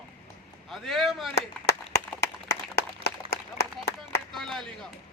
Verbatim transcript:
அதே மாதிரி நம்ம பக்கம் தொழிலாளிகள்